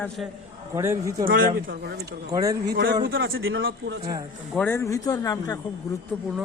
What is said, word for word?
আছে গড়ের ভিতর গড়ের ভিতর গড়ের ভিতর গড়ের ভিতর আছে দীননাথপুর আছে। হ্যাঁ, গড়ের ভিতর নামটা খুব গুরুত্বপূর্ণ।